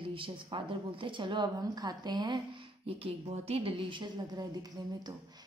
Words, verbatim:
Delicious. Father बोलते हैं चलो अब हम खाते हैं, ये केक बहुत ही डिलीशियस लग रहा है दिखने में। तो